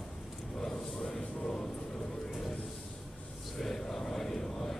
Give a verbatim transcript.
Благословен плод твоего, Иисус. Свята Мария,